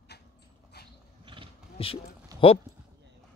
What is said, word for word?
Ich, hopp.